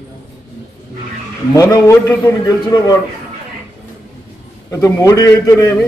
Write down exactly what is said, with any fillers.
మన ఓట్లతో గెలిచిన వాడు అయితే మోడీ అయితేనేమి